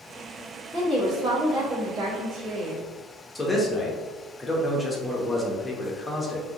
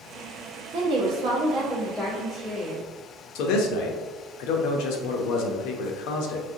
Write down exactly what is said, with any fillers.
Then they were swallowed up in the dark interior. So this night, I don't know just what it was in the paper that caused it,